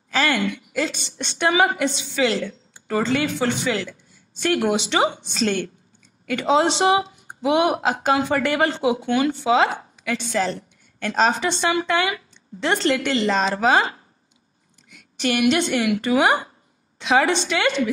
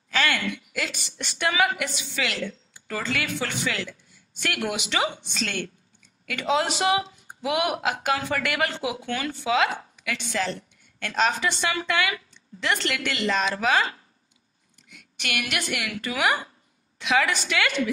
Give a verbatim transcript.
and its stomach is filled, totally fulfilled, she goes to sleep. It also wove a comfortable cocoon for itself, and after some time this little larva changes into a third stage,